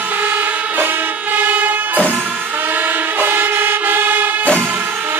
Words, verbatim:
(no speech)